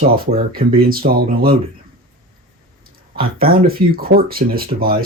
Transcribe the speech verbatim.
software can be installed and loaded. I found a few quirks in this device